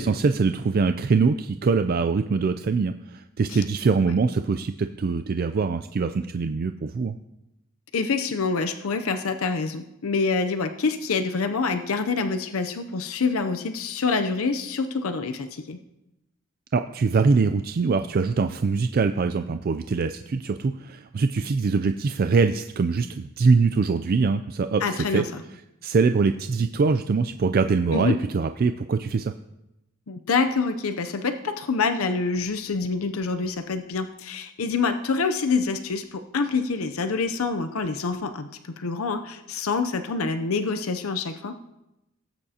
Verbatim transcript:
L'essentiel, c'est de trouver un créneau qui colle, bah, au rythme de votre famille, hein. Tester différents Ouais. moments, ça peut aussi peut-être te t'aider à voir, hein, ce qui va fonctionner le mieux pour vous, hein. Effectivement, ouais, je pourrais faire ça, tu as raison. Mais heu, dis-moi, qu'est-ce qui aide vraiment à garder la motivation pour suivre la routine sur la durée, surtout quand on est fatigué? Alors, tu varies les routines ou alors tu ajoutes un fond musical, par exemple, hein, pour éviter la lassitude surtout. Ensuite, tu fixes des objectifs réalistes, comme juste dix minutes aujourd'hui, hein, comme ça, hop, Ah, c'est très bien fait. ça. Célèbre les petites victoires, justement, aussi pour garder le moral et puis Mmh. te rappeler pourquoi tu fais ça. D'accord, OK. Bah, ça peut être pas trop mal là, le juste dix minutes aujourd'hui, ça peut être bien. Et dis-moi, tu aurais aussi des astuces pour impliquer les adolescents ou encore les enfants un petit peu plus grands, hein, sans que ça tourne à la négociation à chaque fois?